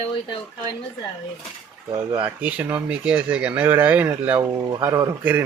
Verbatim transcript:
હોય તો ખાવાની મજા આવે. તો જો આ કિશન મમ્મી કહે છે કે નવરા હોય ને એટલે આવું સારું સારું કરીને